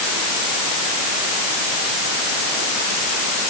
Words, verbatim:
(no speech)